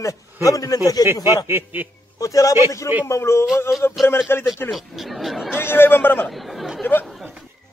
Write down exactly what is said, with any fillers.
Kamu dinañ tege ci fara o tela ba de kilo mo mamulo première qualité kilo e e ba mbaramala